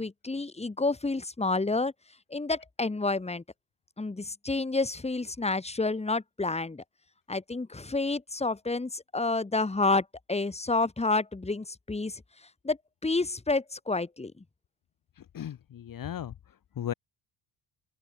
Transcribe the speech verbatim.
quickly ego feels smaller in that environment. Um, this changes feels natural, not planned. I think faith softens uh, the heart. A soft heart brings peace. That peace spreads quietly. Yeah.